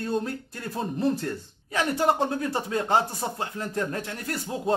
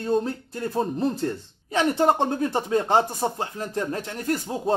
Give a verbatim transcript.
يومي تليفون ممتاز، يعني تنقل ما بين تطبيقات تصفح في الانترنت، يعني فيسبوك